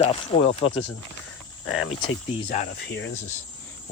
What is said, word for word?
stuff, oil filters, and let me take these out of here. This is